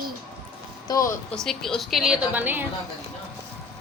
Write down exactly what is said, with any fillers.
तो उसी उसके लिए तो बने हैं।